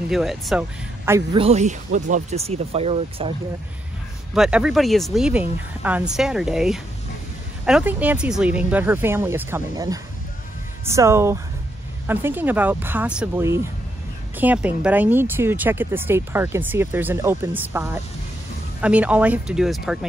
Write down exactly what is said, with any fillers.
do it. So I really would love to see the fireworks out here. But everybody is leaving on Saturday. I don't think Nancy's leaving, but her family is coming in. So I'm thinking about possibly camping, but I need to check at the state park and see if there's an open spot. I mean, all I have to do is park my